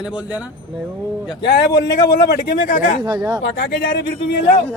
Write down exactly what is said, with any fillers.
मैंने बोल दिया ना। नहीं वो क्या है बोलने का, बोला भटके में काका पका के जा रहे फिर तुम ये लो।